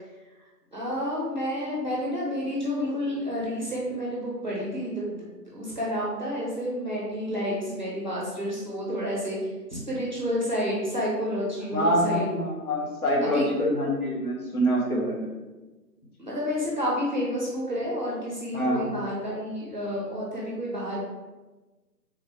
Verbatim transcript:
अ, मैं मैंने ना मेरी जो बिल्कुल अ, रीसेंट मैंने बुक पढ़ी थी, तो त उसका नाम था ऐसे मैनी लाइव्स मैनी मास्टर्स, तो वो थोड़ा ऐसे स्पिरिचुअल साइड, साइकोलॉजिकल हाँ, हाँ, साइड। हाँ, हाँ, अभी साइकोलॉजिकल, हाँ जी, मैंने सुना है उसके बारे में। मतलब ऐसे काफ़ी फेमस बुक है, और किसी हाँ, कोई हाँ, बाहर का ही ऑथर ने कोई बाहर